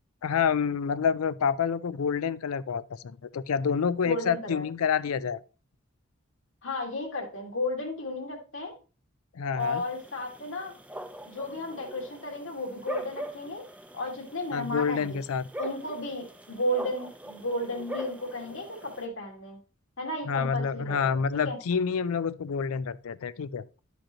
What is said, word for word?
हाँ मतलब पापा लोग को गोल्डन कलर बहुत पसंद है, तो क्या दोनों को एक गोल्डन साथ कलर। ट्यूनिंग करा दिया जाए? हाँ यही करते हैं, गोल्डन ट्यूनिंग रखते हैं। हाँ हाँ। और साथ में ना, जो भी हम डेकोरेशन करेंगे वो भी गोल्डन रखेंगे। और जितने हाँ मेहमान गोल्डन के आएंगे साथ। उनको भी गोल्डन, गोल्डन ही उनको कहेंगे कि कपड़े पहनने हैं। है ना, ये हाँ मतलब कंपलसरी हाँ, करेंगे, ठीक मतलब है। थीम ही हम लोग उसको गोल्डन रख देते हैं, ठीक है।